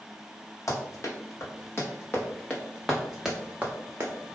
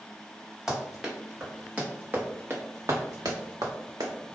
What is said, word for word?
(no speech)